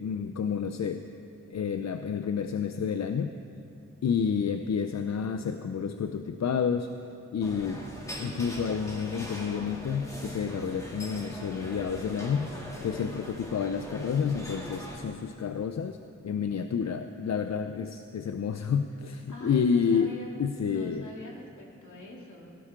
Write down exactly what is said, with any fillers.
como no sé, en, la, en el primer semestre del año, y empiezan a hacer como los prototipados, y incluso hay un evento muy bonito que se desarrolla como en los mediados del año, que es el prototipado de las carrozas. Entonces son sus carrozas en miniatura. La verdad es, es hermoso. Ah, y no sabía, sí. No sabía respecto a eso.